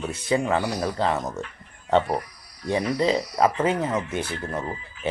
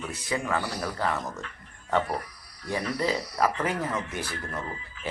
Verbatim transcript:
ദൃശ്യങ്ങളാണ് നിങ്ങൾ കാണുന്നത്. അപ്പോൾ എൻ്റെ അത്രയും ഞാൻ ഉദ്ദേശിക്കുന്നുള്ളൂ.